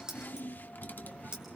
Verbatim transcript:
(no speech)